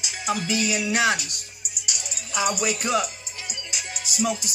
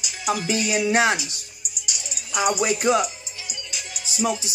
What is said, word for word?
I'm being honest. I wake up, smoke the